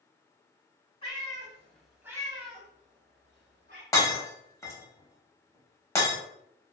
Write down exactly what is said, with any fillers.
(no speech)